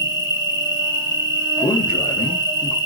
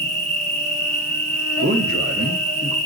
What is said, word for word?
Good driving